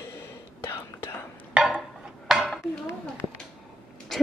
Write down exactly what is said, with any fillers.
Dum dum.